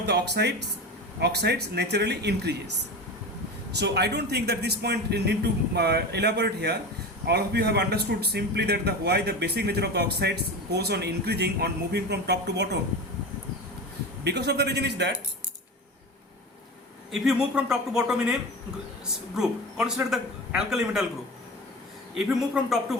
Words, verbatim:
the oxides oxides naturally increases. So I don't think that this point you need to uh, elaborate here. All of you have understood simply that the why the basic nature of the oxides goes on increasing on moving from top to bottom. Because of the reason is that if you move from top to bottom in a group, consider the alkali metal group. If you move from top to